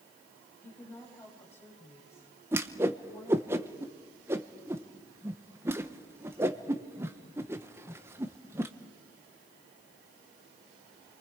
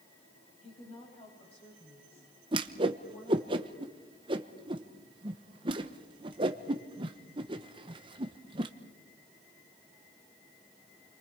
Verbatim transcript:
He could not help observing these.